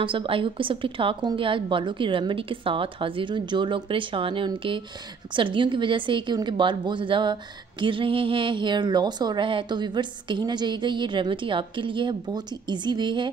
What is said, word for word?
आप सब I hope कि सब ठीक ठाक होंगे। आज बालों की रेमेडी के साथ हाजिर हूँ। जो लोग परेशान हैं उनके सर्दियों की वजह से कि उनके बाल बहुत ज़्यादा गिर रहे हैं, हेयर लॉस हो रहा है, तो व्यूअर्स कहीं ना जाइएगा, ये रेमेडी आपके लिए है। बहुत ही इजी वे है